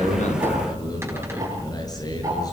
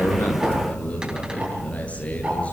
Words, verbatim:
Let's say